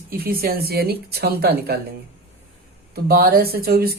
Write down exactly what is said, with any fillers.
Efficiency यानी क्षमता निकाल लेंगे। तो बारह से चौबीस